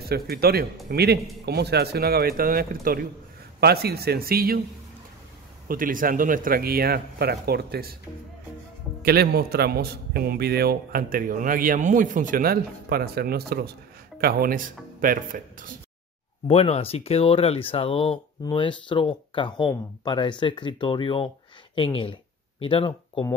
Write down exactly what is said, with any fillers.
su escritorio. Y miren cómo se hace una gaveta de un escritorio. Fácil, sencillo, utilizando nuestra guía para cortes que les mostramos en un video anterior. Una guía muy funcional para hacer nuestros cajones perfectos. Bueno, así quedó realizado nuestro cajón para este escritorio en L. Míralo cómo